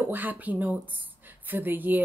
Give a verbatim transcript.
Little happy notes for the year.